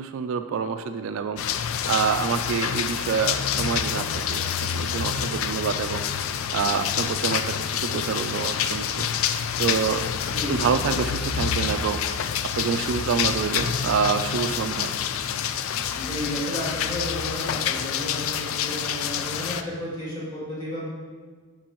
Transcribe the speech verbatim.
সুন্দর পরামর্শ দিলেন এবং আমাকে এই বিষয়ে সময় দিন আপনাকে অসংখ্য ধন্যবাদ এবং আপনার প্রতি আমার কাছে কৃতজ্ঞতা রইল। তো ভালো থাকবে, সুস্থ থাকবেন এবং আপনার জন্য শুভকামনা রইল। শুভ সন্ধ্যা।